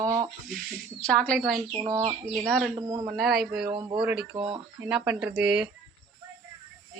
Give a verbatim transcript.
Chocolate வாங்கிட்டு போகணும். இல்லைன்னா ரெண்டு மூணு மணி நேரம் ஆகி போயிடும், போர் அடிக்கும். என்ன பண்ணுறது?